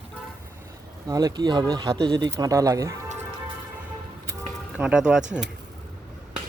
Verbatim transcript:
নাহলে কি হবে, হাতে যদি কাঁটা লাগে, কাঁটা তো আছে,